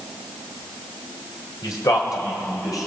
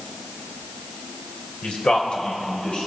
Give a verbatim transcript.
He's got to be conditioned.